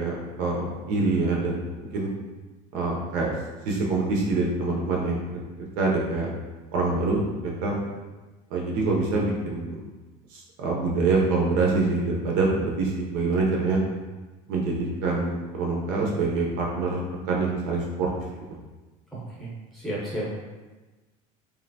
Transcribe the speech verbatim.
kayak, eee, ini ya dan mungkin, eee, kayak sisi kompetisi dari teman-teman ya, ketika ada kayak orang baru kita, eee, jadi kalau bisa bikin s eee, budaya kolaborasi sih daripada kompetisi. Bagaimana caranya menjadikan teman-teman kita sebagai partner rekan yang saling suportif gitu. Oke, siap siap.